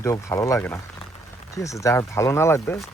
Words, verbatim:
Video ভালো লাগে না, ঠিক আছে? যার ভালো না লাগবে